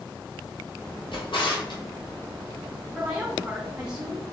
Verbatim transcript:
For my own part, I assume